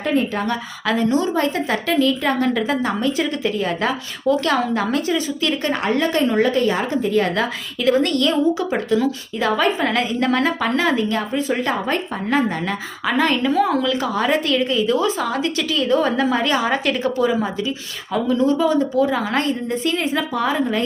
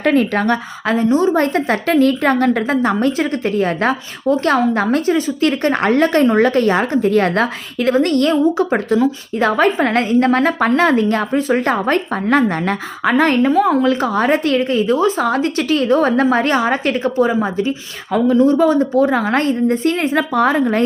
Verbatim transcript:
தட்டை நீட்டுறாங்க. அந்த நூறுரூபாய்க்கு தான் தட்டை நீட்டுறாங்கன்றது அந்த அமைச்சருக்கு தெரியாதா? ஓகே, அவங்க அமைச்சரை சுற்றி இருக்க அல்லக்கை நொல்லக்கை யாருக்கும் தெரியாதா? இதை வந்து ஏன் ஊக்கப்படுத்தணும்? இதை அவாய்ட் பண்ணல, இந்த மாதிரிலாம் பண்ணாதீங்க அப்படின்னு சொல்லிட்டு அவாய்ட் பண்ணலாம் தானே. ஆனால் என்னமோ அவங்களுக்கு ஆராத்தி எடுக்க ஏதோ சாதிச்சுட்டு ஏதோ வந்த மாதிரி ஆராத்தி எடுக்க போகிற மாதிரி அவங்க நூறுரூபா வந்து போடுறாங்கன்னா இது இந்த சீனியர்ஸ்லாம் பாருங்களேன்.